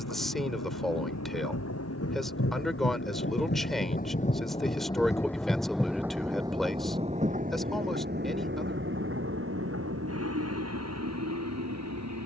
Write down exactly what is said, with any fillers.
the scene of the following tale has undergone as little change since the historical events alluded to had place as almost any other